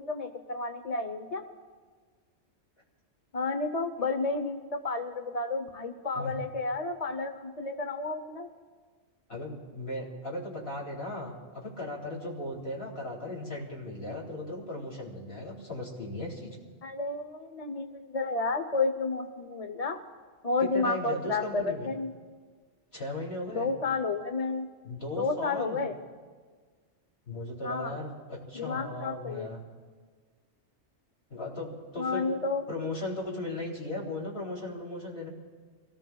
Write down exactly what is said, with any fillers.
तो मेकअप करवाने के लिए आई है क्या? हाँ नहीं तो बढ़ गई नहीं तो पार्लर बता दो भाई पागल है क्या यार मैं पार्लर कहाँ से लेकर आऊँगा अपना। अबे मैं अबे तो बता देना अबे करा कर जो बोलते हैं ना करा कर इंसेंटिव मिल जाएगा तेरे को तेरे को प्रमोशन मिल जाएगा तो समझती नहीं है इस चीज को। अरे नहीं मिल रहा यार कोई प्रमोशन नहीं मिल रहा और दिमाग बहुत खराब कर रखे हैं। छह महीने हो गए दो साल हो गए मैं दो साल हो गए मुझे तो लगा यार अच्छा हाँ तो तो फिर प्रमोशन तो कुछ मिलना ही चाहिए बोल ना प्रमोशन प्रमोशन लेने